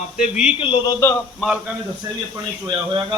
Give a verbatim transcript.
ਤੇ ਵੀਹ ਕਿਲੋ ਦੁੱਧ ਮਾਲਕਾਂ ਨੇ ਦੱਸਿਆ ਵੀ ਆਪਣੇ ਚੋਇਆ ਹੋਇਆਗਾ।